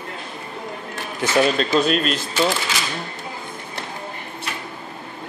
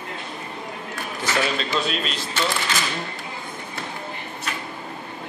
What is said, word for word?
che sarebbe così visto.